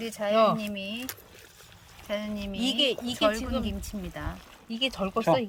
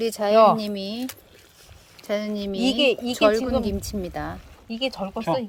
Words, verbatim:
우리 자연님이 자연님이 이게 이게 절군 지금 김치입니다. 이게 절궜어.